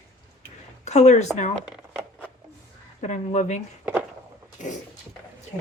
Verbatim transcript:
colors now that I'm loving.